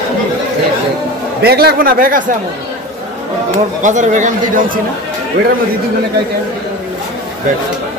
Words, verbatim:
bag লাগবে না, bag আছে আমার আমার বাজারে ব্যাগ আমি দিতে আনছি না, ওইটার মধ্যে দুজনে কাইটা ব্যাগ